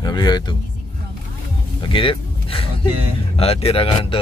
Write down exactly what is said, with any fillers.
Beliau itu. Okey, Dip. Okey. Hati rangan tu.